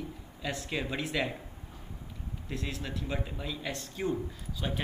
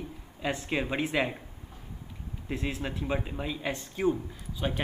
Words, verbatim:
s square. What is that? This is nothing but my s cube. So I can